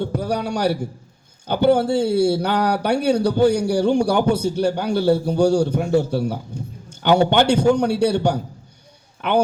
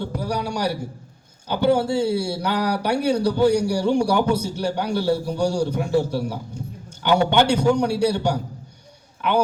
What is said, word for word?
பிரதானமாக இருக்குது. அப்புறம் வந்து நான் தங்கி இருந்தப்போ எங்கள் ரூமுக்கு ஆப்போசிட்டில் பெங்களூரில் இருக்கும்போது ஒரு ஃப்ரெண்டு ஒருத்தர் இருந்தான். அவங்க பாட்டி ஃபோன் பண்ணிகிட்டே இருப்பாங்க.